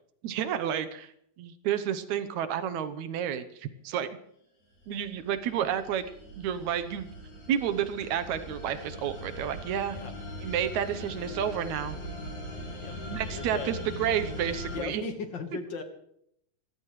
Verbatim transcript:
Yeah, like y- there's this thing called, I don't know, remarriage. It's like you, you like people act like your life you people literally act like your life is over. They're like, yeah, you made that decision, it's over now. Next step is the grave, basically. Yep, one hundred